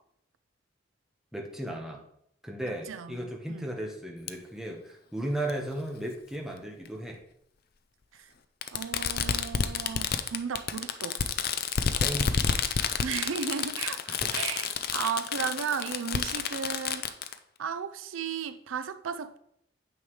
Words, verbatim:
맵진 않아. 맵진 근데 이거 않아. 좀 힌트가 음. 될 수 있는데 그게 우리나라에서는 맵게 만들기도 해. 어, 정답 부르토. 땡. 아, 그러면 이 음식은, 아, 혹시 바삭바삭